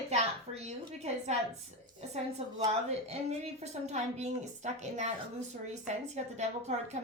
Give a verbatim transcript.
that for you because that's a sense of love, and maybe for some time being stuck in that illusory sense. You got the Devil card coming